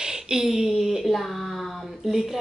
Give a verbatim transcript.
e la, le